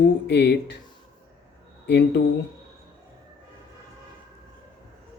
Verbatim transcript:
to eight into